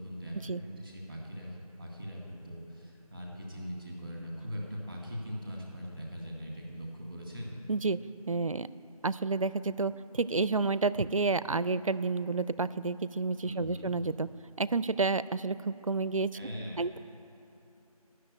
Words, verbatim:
তখন দেখা জি। যেত সেই পাখিরা পাখিরা কিন্তু আর কিচিরমিচির করে না। খুব একটা পাখি কিন্তু আশপাশে দেখা যায় না। এটা কি লক্ষ্য করেছেন? জি, এ আসলে দেখা যেত ঠিক এই সময়টা থেকে আগেরকার দিনগুলোতে পাখিদের কিচিরমিচির হুম, শব্দ হুম। শোনা যেত। এখন সেটা আসলে খুব কমে গিয়েছে। একদম